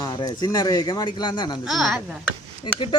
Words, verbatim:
சின்ன ரேகம் அடிக்கலாம் தான் அந்த கிட்ட